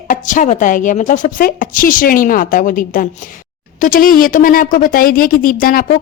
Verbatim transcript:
अच्छा बताया गया, मतलब सबसे अच्छी श्रेणी में आता है वो दीपदान। तो चलिए ये तो मैंने आपको बता ही दिया कि दीपदान आपको